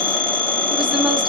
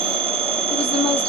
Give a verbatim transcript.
It was the most